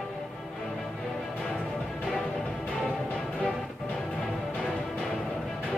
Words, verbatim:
(no speech)